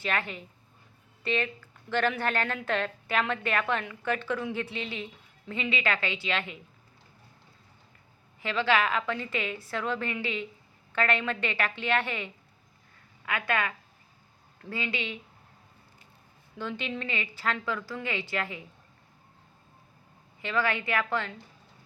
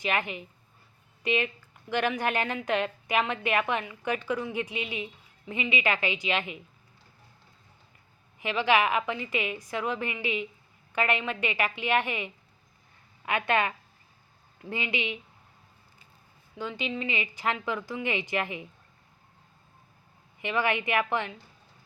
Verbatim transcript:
आहे. ते गरम झाल्यानंतर त्यामध्ये आपण कट करून घेतलेली भेंडी टाकायची आहे. हे बघा, आपण इथे सर्व भेंडी कढाईमध्ये टाकली आहे. आता भेंडी दोन तीन मिनिट छान परतून घ्यायची आहे. हे बघा, इथे आपण